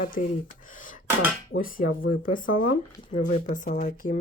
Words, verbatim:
рік. Так, ось я виписала, виписала, який